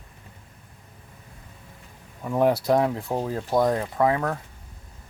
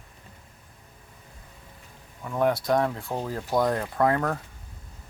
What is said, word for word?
One last time before we apply a primer.